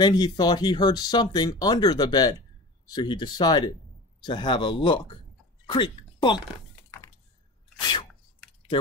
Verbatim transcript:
Then he thought he heard something under the bed, so he decided to have a look. Creak, bump. Phew.